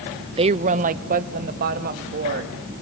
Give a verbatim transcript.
They run like bugs on the bottom of a board.